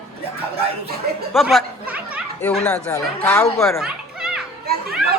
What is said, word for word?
પપ્પા એવું ના ચાલે ખાવું પડે.